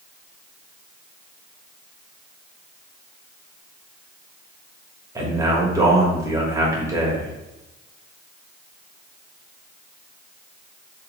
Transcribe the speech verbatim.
And now dawned the unhappy day.